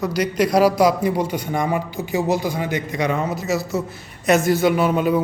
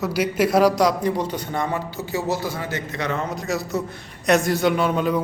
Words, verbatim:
তো দেখতে খারাপ তো আপনি বলতেছেন, আমার তো কেউ বলতেছে না দেখতে খারাপ, আমাদের কাছে তো অ্যাজ ইউজুয়াল নর্মাল এবং